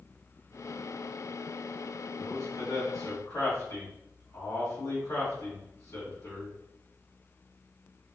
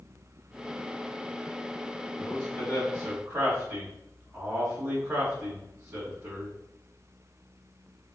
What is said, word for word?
Listen to that. So crafty. Awfully crafty, said a third.